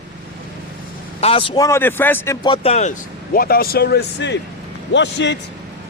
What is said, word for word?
As one of the first importance, what also receive. Wash it